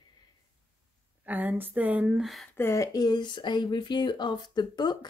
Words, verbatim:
And then there is a review of the book